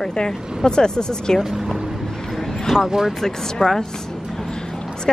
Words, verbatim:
Right there. What's this? This is cute. Hogwarts Express.